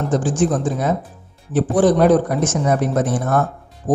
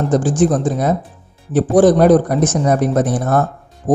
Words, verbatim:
அந்த பிரிட்ஜுக்கு வந்துடுங்க. இங்கே போகிறதுக்கு முன்னாடி ஒரு கண்டிஷன் என்ன அப்படின்னு பார்த்தீங்கன்னா,